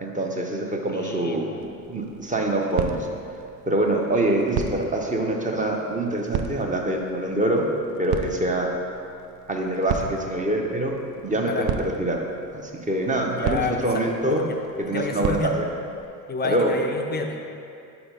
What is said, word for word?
Entonces ese fue como su Bien. mm, sign of bonus. Pero bueno, oye, Christopher, ha sido una charla muy interesante hablar del Balón de Oro. Espero que sea alguien del Barça que se lo lleve, pero ya me tengo que retirar. Así que nada, nos vemos en otro Gracias. momento. Que Que tengas una tengas un buena buen tarde. día. Hasta Igual que te vaya luego. bien, cuídate.